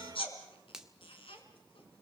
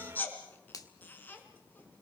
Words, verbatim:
(no speech)